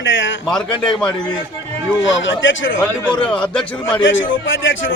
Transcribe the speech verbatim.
ಮಾರ್ಕಂಡೇಯ ಮಾಡಿವಿ, ಇವು ಅಧ್ಯಕ್ಷರು ಅಧ್ಯಕ್ಷರು ಮಾಡಿವಿ, ಉಪಾಧ್ಯಕ್ಷರು